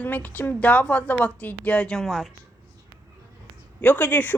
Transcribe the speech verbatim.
çözmek için daha fazla vakti ihtiyacım var. Yok edin şu